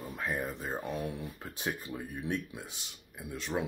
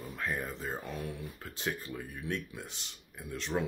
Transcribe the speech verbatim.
them have their own particular uniqueness in this room.